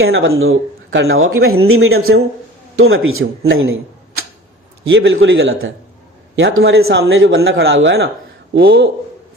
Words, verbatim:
कहना बंद करना होगा कि मैं हिंदी मीडियम से हूँ तो मैं पीछे हूँ। नहीं नहीं, ये बिल्कुल ही गलत है। यहाँ तुम्हारे सामने जो बंदा खड़ा हुआ है ना, वो